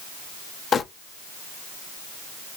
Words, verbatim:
(no speech)